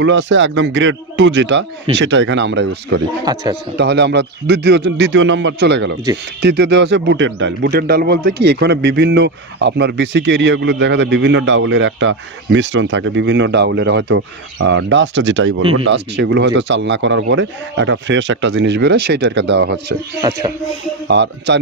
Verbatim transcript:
গুলো আছে একদম গ্রেড টু যেটা সেটা এখানে আমরা ইউজ করি। আচ্ছা আচ্ছা, তাহলে আমরা দ্বিতীয় দ্বিতীয় নাম্বার চলে গেল। তৃতীয়তে আছে বুটের ডাল। বুটের ডাল বলতে কি এখানে বিভিন্ন আপনার বেসিক এরিয়াগুলো দেখা যায় বিভিন্ন ডাউলের একটা মিশ্রণ থাকে, বিভিন্ন ডাউলের হয়তো ডাস্ট যেটাই বলবো ডাস্ট সেগুলো হয়তো চালনা করার পরে একটা ফ্রেশ একটা জিনিস বেরোয় সেইটাকে দেওয়া হচ্ছে। আচ্ছা, আর